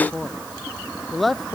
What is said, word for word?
corner. The left